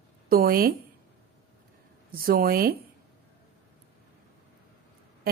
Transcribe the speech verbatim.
तोए, जोए,